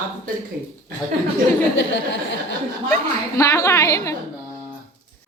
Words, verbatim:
आपण तरी खाईल. मामा आहे ना.